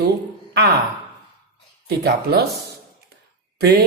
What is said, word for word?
itu A tiga plus, B